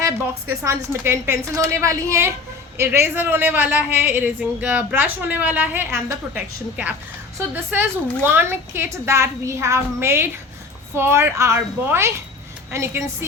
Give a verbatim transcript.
है बॉक्स के साथ, जिसमें टेन पेंसिल होने वाली हैं, इरेजर होने वाला है, इरेजिंग ब्रश होने वाला है and the protection cap. So this is one kit that we have made for our boy and you can see